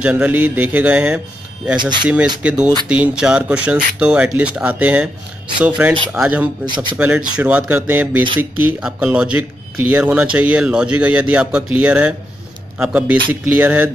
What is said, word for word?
Generally देखे गए हैं, एसएससी में इसके दो तीन चार क्वेश्चंस तो एटलीस्ट आते हैं। सो फ्रेंड्स, आज हम सबसे पहले शुरुआत करते हैं बेसिक की। आपका लॉजिक क्लियर होना चाहिए। लॉजिक यदि आपका क्लियर है, आपका बेसिक क्लियर है,